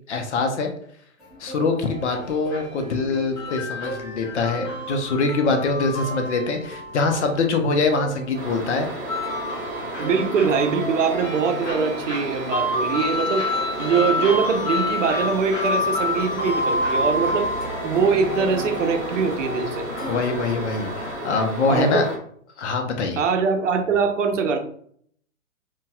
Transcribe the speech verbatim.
एहसास है। सुरों की बातों को दिल से समझ लेता है, जो सुरों की बातें वो दिल से समझ लेते हैं। जहाँ शब्द चुप हो जाए वहाँ संगीत बोलता है। बिल्कुल भाई, बिल्कुल आपने बहुत ही ज़्यादा अच्छी बात बोली है। मतलब जो जो मतलब दिल की बात है ना, वो एक तरह से संगीत में निकलती है और मतलब वो एक तरह से कनेक्ट भी होती है दिल से। वही वही वही आ, वो है ना। हाँ बताइए। आज आप आजकल आप कौन सा गाना